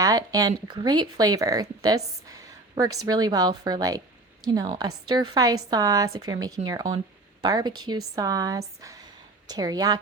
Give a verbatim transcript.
that, and great flavor. This works really well for like, you know, a stir fry sauce, if you're making your own barbecue sauce, teriyaki